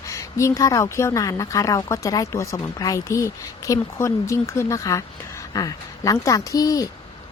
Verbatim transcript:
ยิ่งถ้าเราเคี่ยวนานนะคะเราก็จะได้ตัวสมุนไพรที่เข้มข้นยิ่งขึ้นนะคะอ่าหลังจากที่